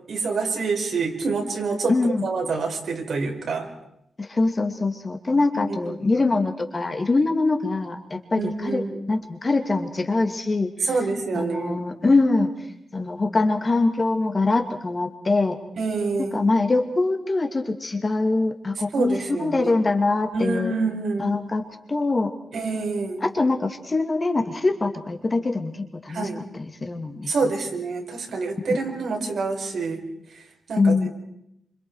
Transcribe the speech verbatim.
忙しいし、気持ちもちょっとざうん。わざわしてるというか。そうそうそうそう。で、なんかあと、見るものとか、いろんなものが、やっぱりカルなんていうの、カルチャーも違うし、そうですよそね。の、うん、その他の環境もガラッと変わって、えなんかえ、前、旅行とはちょっと違う、あ、ここにそうです住んでるんよね。だなっていう感うん。覚と、ええ、あとなんか普通のね、なんかスーパーとか行くだけでも結構楽しかっはい。たりするもんね。そうですね。確かに売ってるものも違うし、なんかね、うん。